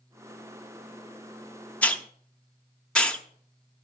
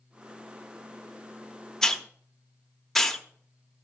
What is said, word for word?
(no speech)